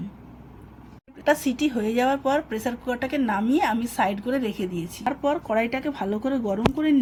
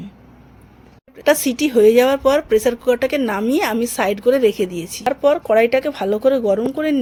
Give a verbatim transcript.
একটা সিটি হয়ে যাওয়ার পর প্রেসার কুকারটাকে নামিয়ে আমি সাইড করে রেখে দিয়েছি। তারপর কড়াইটাকে ভালো করে গরম করে